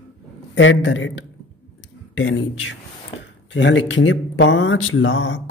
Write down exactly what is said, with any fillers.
At the rate ten inch. तो यहाँ लिखेंगे पाँच लाख